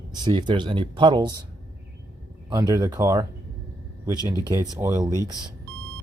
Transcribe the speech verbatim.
see if there's any puddles under the car, which indicates oil leaks.